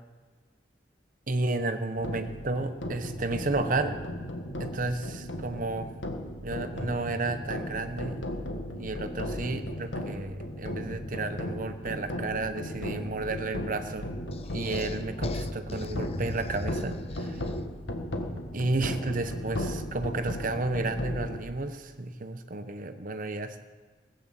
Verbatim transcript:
y en algún momento este, me hizo enojar. Entonces, como yo no era tan grande y el otro sí, creo que en vez de tirarle un golpe a la cara, decidí morderle el brazo y él me contestó con un golpe en la cabeza. Y después como que nos quedamos mirando y nos vimos, dijimos como que, bueno, ya